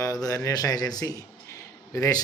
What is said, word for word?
അന്വേഷണ ഏജൻസി വിദേശ